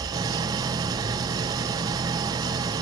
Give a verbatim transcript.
(no speech)